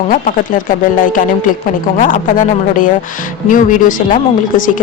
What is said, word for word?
பக்கத்தில் இருக்க பெல் ஐக்கானையும் கிளிக் பண்ணிக்கோங்க. அப்போ தான் நம்மளுடைய நியூ வீடியோஸ் எல்லாம் உங்களுக்கு சீக்கிரம்